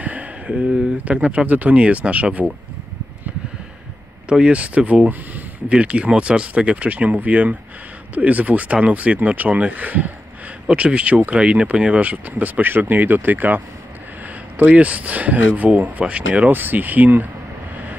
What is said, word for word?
tak naprawdę to nie jest nasza W. To jest W wielkich mocarstw, tak jak wcześniej mówiłem. To jest W Stanów Zjednoczonych. Oczywiście Ukrainy, ponieważ bezpośrednio jej dotyka. To jest W właśnie Rosji, Chin.